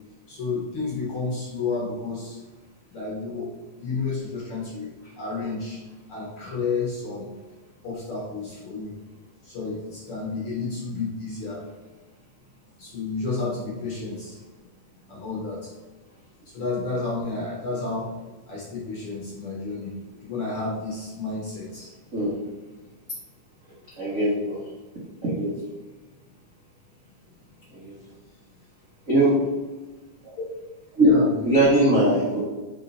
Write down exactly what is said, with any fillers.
So things become slower because like the, the universe is just trying to arrange and clear some obstacles for you, so it can be a little bit easier. So you just have to be patient and all that. So that's that's how me I, that's how I stay patient in my journey when I have this mindset. Mm. I get you. I get you. I get you. You know, Yeah. regarding my